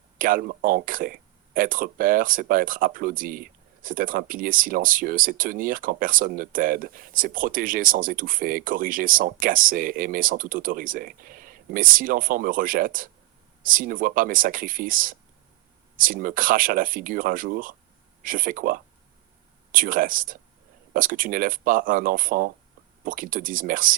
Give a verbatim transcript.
Calme ancré. Être père, c'est pas être applaudi. C'est être un pilier silencieux, c'est tenir quand personne ne t'aide, c'est protéger sans étouffer, corriger sans casser, aimer sans tout autoriser. Mais si l'enfant me rejette, s'il ne voit pas mes sacrifices, s'il me crache à la figure un jour, je fais quoi? Tu restes, parce que tu n'élèves pas un enfant pour qu'il te dise merci.